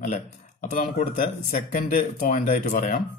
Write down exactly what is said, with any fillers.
അല്ലെ? അപ്പൊ നമുക്ക് കൊടുത്ത സെക്കൻഡ് പോയിന്റ് ആയിട്ട് പറയാം